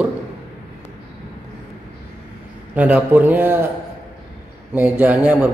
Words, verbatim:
Nah, dapurnya mejanya ber